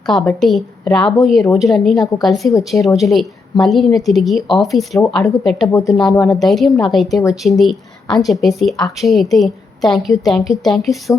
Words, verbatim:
కాబట్టి రాబోయే రోజులన్నీ నాకు కలిసి వచ్చే రోజులే. మళ్ళీ నేను తిరిగి ఆఫీస్లో అడుగు పెట్టబోతున్నాను అన్న ధైర్యం నాకైతే వచ్చింది అని చెప్పేసి అక్షయ్ అయితే thank you thank you thank you so